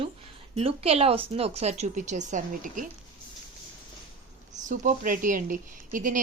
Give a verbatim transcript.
Look ఎలా వస్తుందో ఒకసారి చూపించేస్తాను వీటికి. సూపర్ ప్రెటీ అండి. ఇది నేను